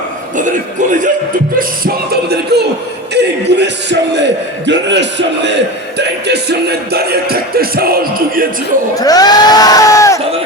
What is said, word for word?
তাদের কলেজের টুকরো সন্তানদেরকেও এই গুণের সামনে, গ্রেনেডের সামনে, ট্যাঙ্কের সামনে দাঁড়িয়ে থাকতে সাহস জুগিয়েছিল।